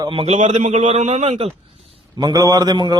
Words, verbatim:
ਮੰਗਲਵਾਰ ਦੇ ਮੰਗਲਵਾਰ ਆਉਣਾ ਨਾ ਅੰਕਲ, ਮੰਗਲਵਾਰ ਦੇ ਮੰਗਲਵਾਰ